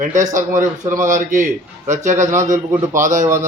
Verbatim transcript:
వెంకటేశ్వర కుమార్ శర్మ గారికి ప్రత్యేక ధన్యవాదాలు తెలుపుకుంటూ పాదాభివందనం.